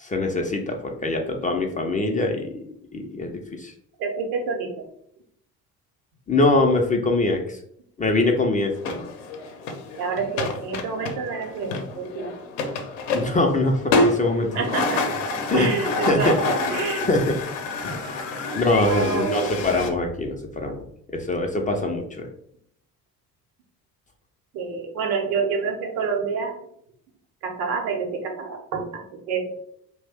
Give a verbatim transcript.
se necesita, porque allá está toda mi familia y, y es difícil. ¿Te fuiste solito? No, me fui con mi ex. Me vine con mi ex. ¿Y ahora sí, en este momento no eres feliz? No, no, en ese momento no. No, no, no separamos aquí, no separamos. Eso, eso pasa mucho. Eh. Sí, bueno, yo, yo creo que Colombia casada, regresé casada. Así que